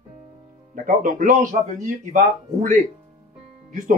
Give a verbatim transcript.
D'accord? Donc l'ange va venir, il va rouler juste au